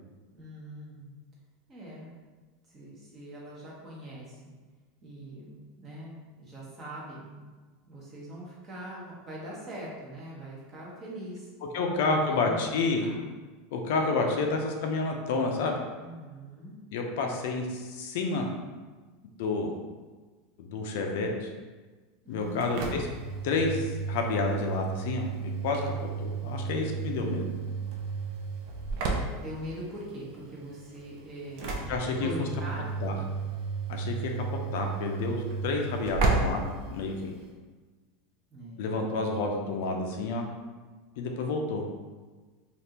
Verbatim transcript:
Hum, é, se se ela já conhece e, né, já sabe, vocês vão ficar vai dar certo, né, vai ficar feliz. Porque o carro que eu bati o carro que eu bati é dessas caminhonetona, sabe. E eu passei em cima do de um Chevette, meu carro já fez três rabiadas de lado, assim, ó, e quase capotou. Acho que é isso que me deu medo. Deu medo por quê? Porque você, eh, Eu achei que ele foi de fosse carro? capotar, achei que ia capotar, porque deu três rabiadas de lado, meio que É. levantou as rodas de um lado, assim, ó, e depois voltou.